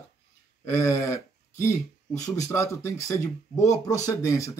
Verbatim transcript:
é, que o substrato tem que ser de boa procedência,